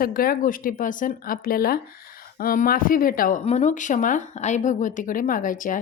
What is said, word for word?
सगळ्या गोष्टीपासून आपल्याला माफी भेटावं म्हणून क्षमा आई भगवतीकडे मागायची आहे.